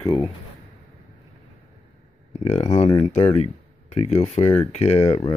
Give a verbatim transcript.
cool. We got a one hundred thirty picofarad cap right